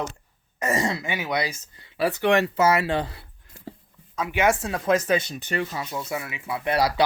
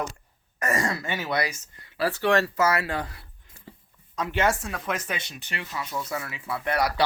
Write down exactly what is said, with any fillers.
anyways, let's go ahead and find the... I'm guessing the PlayStation two console is underneath my bed. I